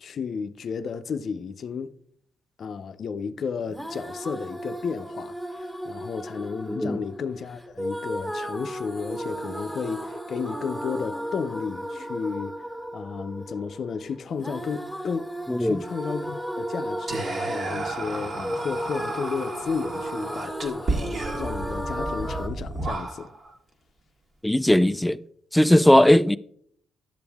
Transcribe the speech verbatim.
去觉得自己已经呃有一个角色的一个变化，然后才能让你更加的一个成熟，而且可能会给你更多的动力去。嗯，怎么说呢？去创造更更去创造更多的价值，然后一些呃获获得更多的资源，去帮助你的家庭成长，这样子。理解理解，就是说，哎，你